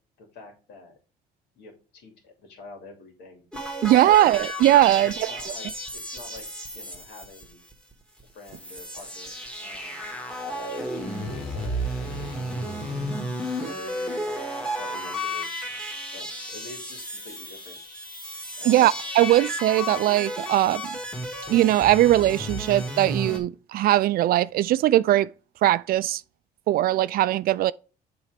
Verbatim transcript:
the fact that you have to teach the child everything. Yeah, yeah. It's not like, it's not like you know, having a friend or a partner. Um, it's just completely different. Yeah, I would say that like um, you know, every relationship that you have in your life is just like a great practice for like having a good relationship